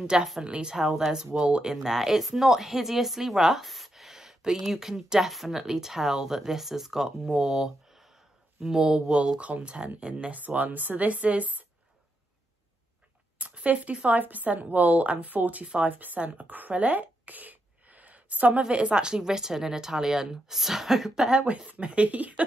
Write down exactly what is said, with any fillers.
definitely tell there's wool in there. It's not hideously rough, but you can definitely tell that this has got more, more wool content in this one. So this is fifty-five percent wool and forty-five percent acrylic. Some of it is actually written in Italian, so bear with me.